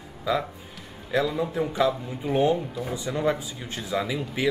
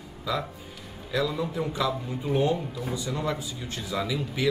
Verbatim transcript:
tá? Ela não tem um cabo muito longo, então você não vai conseguir utilizar nenhum peso